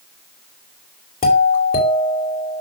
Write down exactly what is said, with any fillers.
(no speech)